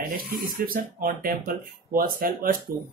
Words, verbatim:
Dynasty inscription on temple walls help us to